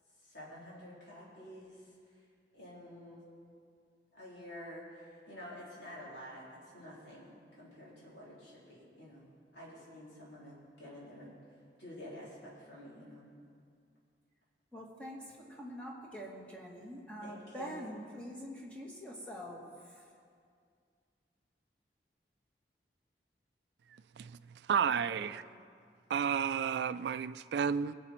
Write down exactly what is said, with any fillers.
seven hundred copies in a year. You know, it's not a lot. It's nothing compared to what it should be, you know. I just need someone to get in there and do that aspect for me, you know. Well, thanks for coming up again, Jenny. Um, Ben, please introduce yourself. Hi, uh, my name's Ben.